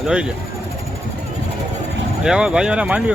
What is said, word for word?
જોઈ લે એવા ભાઈઓને માંડવી